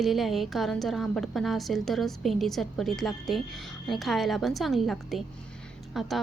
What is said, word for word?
केलेले आहे, कारण जर आंबटपणा असेल तरच भेंडी चटपटीत लागते आणि खायला पण चांगली लागते. आता